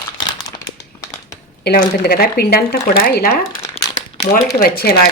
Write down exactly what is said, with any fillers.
ఇలా ఉంటుంది కదా. పిండి అంతా కూడా ఇలా మూలకి వచ్చేలాగా